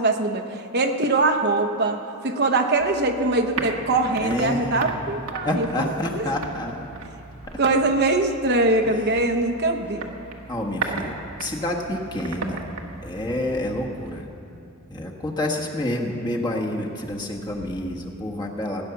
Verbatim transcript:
Ele tirou a roupa, ficou daquele jeito no meio do tempo, correndo e ajudava. Coisa meio estranha, que eu nunca vi. Ó, oh, minha filha, cidade pequena é, é loucura. É, acontece isso mesmo, beba aí, tirando sem camisa, o povo vai pelado.